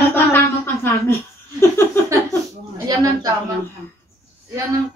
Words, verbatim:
Tama ka sa amin. Ayan ang tama. Ayan ang